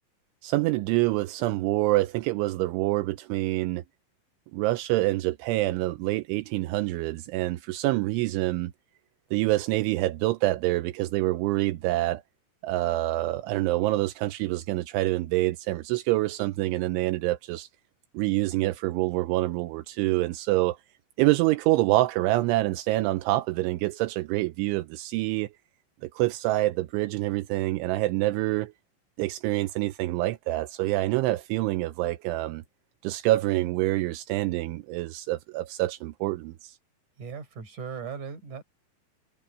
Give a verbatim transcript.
Something to do with some war, I think it was the war between Russia and Japan in the late eighteen hundreds, and for some reason, the US Navy had built that there because they were worried that, uh, I don't know, one of those countries was gonna try to invade San Francisco or something, and then they ended up just reusing it for World War One and World War Two, and so it was really cool to walk around that and stand on top of it and get such a great view of the sea, the cliffside, the bridge, and everything, and I had never experienced anything like that. So, yeah, I know that feeling of, like, um, discovering where you're standing is of of such importance. Yeah, for sure. That is that